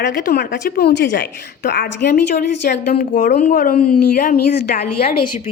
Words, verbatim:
আগে তোমার কাছে পৌঁছে যায়। তো আজকে আমি চলে এসেছি একদম গরম গরম নিরামিষ ডালিয়া রেসিপি।